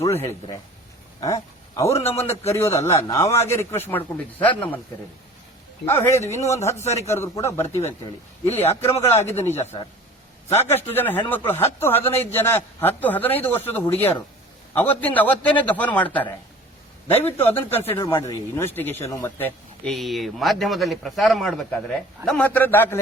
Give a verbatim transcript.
ಸುಳ್ಳು ಹೇಳಿದ್ರೆ ಅವ್ರು ನಮ್ಮನ್ನ ಕರೆಯೋದಲ್ಲ, ನಾವಾಗೆ ರಿಕ್ವೆಸ್ಟ್ ಮಾಡ್ಕೊಂಡಿದ್ವಿ ಸರ್ ನಮ್ಮನ್ನ ಕರೀರಿ. ನಾವು ಹೇಳಿದ್ವಿ ಇನ್ನೂ ಒಂದು ಹತ್ತು ಸಾರಿ ಕರೆದ್ರು ಕೂಡ ಬರ್ತೀವಿ ಅಂತ ಹೇಳಿ. ಇಲ್ಲಿ ಅಕ್ರಮಗಳಾಗಿದ್ದು ನಿಜ ಸರ್. ಸಾಕಷ್ಟು ಜನ ಹೆಣ್ಮಕ್ಳು ಹತ್ತು ಹದಿನೈದು ಜನ ಹತ್ತು ಹದಿನೈದು ವರ್ಷದ ಹುಡುಗಿಯರು ಅವತ್ತಿಂದ ಅವತ್ತೇನೆ ದಫನ್ ಮಾಡ್ತಾರೆ. ದಯವಿಟ್ಟು ಅದನ್ನ ಕನ್ಸಿಡರ್ ಮಾಡ್ರಿ. ಇನ್ವೆಸ್ಟಿಗೇಷನ್ ಮತ್ತೆ ಈ ಮಾಧ್ಯಮದಲ್ಲಿ ಪ್ರಸಾರ ಮಾಡಬೇಕಾದ್ರೆ ನಮ್ಮ ಹತ್ರ ದಾಖಲೆ